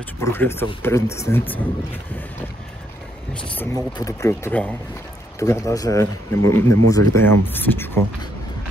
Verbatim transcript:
Вече прогресът от предната седмица. Мисля, че съм много по-добри от тогава. Тогава даже не, не можех да ям всичко.